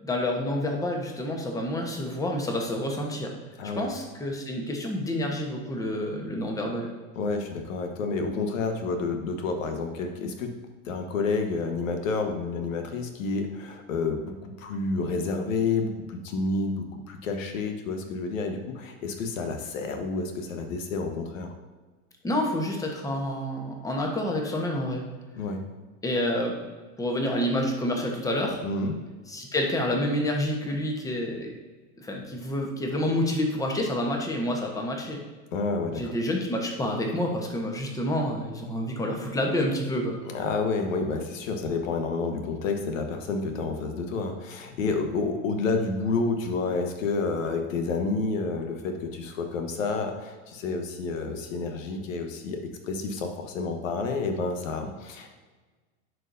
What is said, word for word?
Dans leur non-verbal, justement, ça va moins se voir, mais ça va se ressentir. Je Ah oui. pense que c'est une question d'énergie beaucoup le le non-verbal. Ouais, je suis d'accord avec toi, mais au contraire, tu vois, de de toi, par exemple, quel est-ce que tu as un collègue animateur ou une animatrice qui est, heu, beaucoup plus réservé, beaucoup plus timide, beaucoup plus caché, tu vois ce que je veux dire? Et du coup, est-ce que ça la sert ou est-ce que ça la dessert, au contraire? Non, faut juste être en en accord avec soi-même, en vrai. Ouais. Et heu, pour revenir à l'image du commercial tout à l'heure, Mmh mh. si quelqu'un a la même énergie que lui, qui est enfin, qui veut qui est vraiment motivé pour acheter, ça va matcher. Moi, ça va pas matcher. Ah ouais, J'ai des d'accord. jeunes qui matchent pas avec moi parce que, bah, justement, ils ont envie qu'on leur foute la paix un petit peu, quoi. Ah ouais, oui, bah, c'est sûr, ça dépend énormément du contexte et de la personne que tu as en face de toi, hein. Et au au au-delà du boulot, tu vois, est-ce que, heu, avec tes amis, heu, le fait que tu sois comme ça, tu sais, aussi, heu, aussi énergique et aussi expressif sans forcément parler et ben, ça